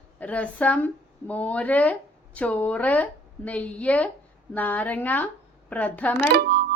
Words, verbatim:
രസം, മോര്, ചോറ്, നെയ്യ്, നാരങ്ങ, പ്രഥമൻ,